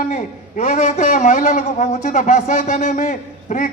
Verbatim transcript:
ఏదైతే మహిళలకు ఉచిత బస్సు అయితేనేమి, ఫ్రీ